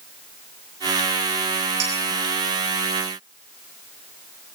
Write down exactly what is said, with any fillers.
(no speech)